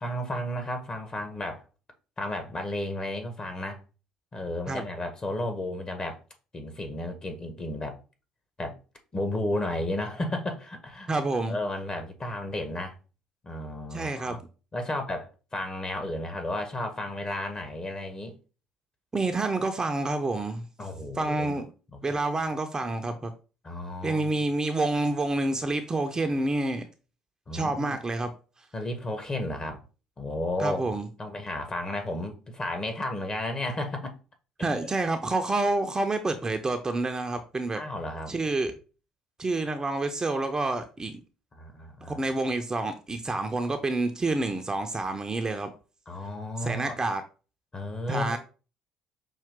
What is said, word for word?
ฟังฟังนะครับฟังฟังแบบฟังแบบบรรเลงอะไรนี่ก็ฟังนะเออมันจะแบบครับแบบโซโล่บูมันจะแบบสินสินนะกินกินกินแบบแบบบูบูหน่อยอย่างนี้เนาะ ครับผ เออมมันแบบกีตาร์มันเด่นนะอ๋อใช่ครับแล้วชอบแบบฟังแนวอื่นไหมครับหรือว่าชอบฟังเวลาไหนอะไรอย่างนี้มีท่านก็ฟังครับผมโอ้โหฟังโอเคเวลาว่างก็ฟังครับแบบอ๋อเป็นมีมีวงวงหนึ่งสลีปโทเค็นนี่อ๋อชอบมากเลยครับสลิปโทเค็นเหรอครับโอ้ครับผม ต้องไปหาฟังนะผมสายเมทัลเหมือนกันนะเนี่ย ใช่ใช่ครับเขาเขาเขาไม่เปิดเผยตัวตนด้วยนะครับเป็นแบบอ้าวเหรอครับชื่อชื่อนักร้องเวสเซลแล้วก็อีกอ่าอ่าอ่าคนในวงอีกสองอีกสามคนก็เป็นชื่อหนึ่งสองสามอย่างนี้เลยครับอ๋อใส่หน้ากากเอทาอ